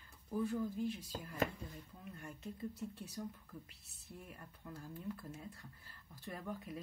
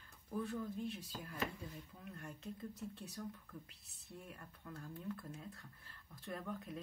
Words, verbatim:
Aujourd'hui, je suis ravie de répondre à quelques petites questions pour que vous puissiez apprendre à mieux me connaître. Alors tout d'abord, quelle est